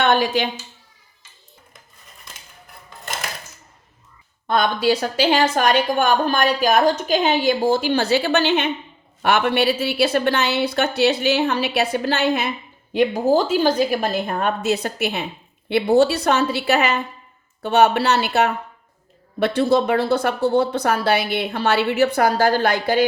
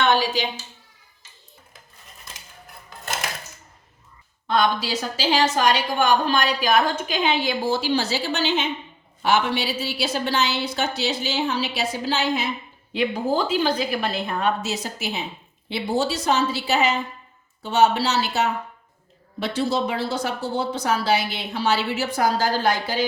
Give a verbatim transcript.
लेते हैं। आप देख सकते हैं सारे कबाब हमारे तैयार हो चुके हैं। ये बहुत ही मज़े के बने हैं। आप मेरे तरीके से बनाएं, इसका टेस्ट लें हमने कैसे बनाए हैं। ये बहुत ही मज़े के बने हैं, आप देख सकते हैं। ये बहुत ही आसान तरीका है कबाब बनाने का। बच्चों को बड़ों को सबको बहुत पसंद आएंगे। हमारी वीडियो पसंद आए तो लाइक करें।